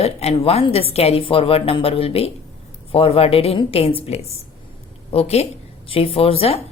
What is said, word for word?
and one, this carry forward number will be forwarded in tens place. Okay, three fours are